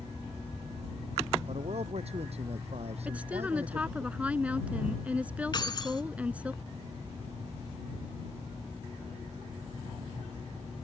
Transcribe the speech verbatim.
But a world where two and two make five. It stood on the top of a high mountain and is built of gold and silver.